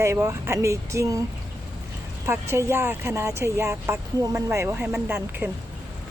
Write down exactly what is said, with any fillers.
ได้บ่อันนี้กิ่งผักชะยาคณะชะยาปักหัวมันไว้ว่าให้มันดันขึ้น